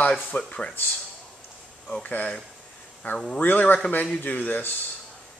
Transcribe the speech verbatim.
five footprints. Okay, I really recommend you do this.